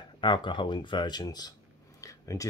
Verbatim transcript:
alcohol inversions, and just